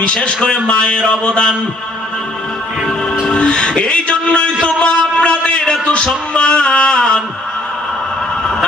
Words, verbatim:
বিশেষ করে মায়ের অবদান। এই জন্যই তো মা আপনাদের এত সম্মান।